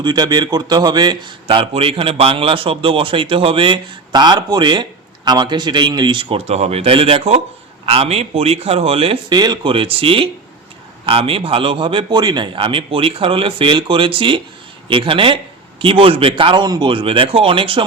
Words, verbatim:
দুইটা বের করতে হবে, তারপরে এখানে বাংলা শব্দ বসাইতে হবে, তারপরে আমাকে সেটা ইংলিশ করতে হবে। তাইলে দেখো, আমি পরীক্ষার হলে ফেল করেছি, আমি ভালোভাবে পড়ি নাই। আমি পরীক্ষার হলে ফেল করেছি, এখানে কি বসবে? কারণ বসবে। দেখো অনেক সময়